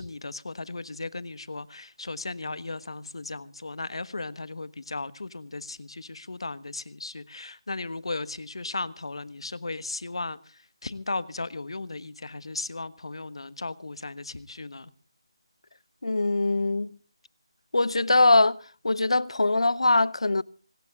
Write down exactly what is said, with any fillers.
你的错，他就会直接跟你说，首先你要一二三四这样做。那 F 人他就会比较注重你的情绪，去疏导你的情绪。那你如果有情绪上头了，你是会希望听到比较有用的意见，还是希望朋友能照顾一下你的情绪呢？嗯，我觉得，我觉得朋友的话，可能